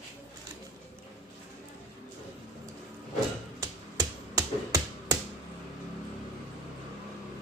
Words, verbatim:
(no speech)